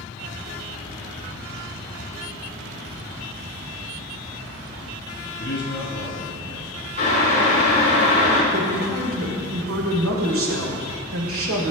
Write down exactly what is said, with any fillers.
He burned another cell and shuddered.